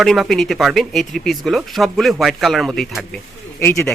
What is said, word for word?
Body মাপে নিতে পারবেন। এই থ্রি পিসগুলো সবগুলো হোয়াইট কালারের মধ্যেই থাকবে। এই যে